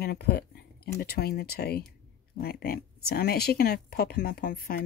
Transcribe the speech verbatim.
I'm going to put in between the two like that. So I'm actually going to pop him up on foam